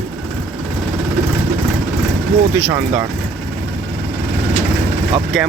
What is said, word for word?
बहुत ही शानदार। अब कैम